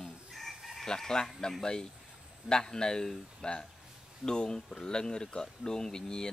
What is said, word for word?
khla khla đầm bay đa nơi và đuông lưng rồi có đuông vì nhiên